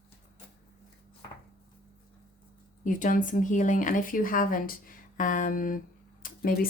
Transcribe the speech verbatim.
You've done some healing, and if you haven't, um, maybe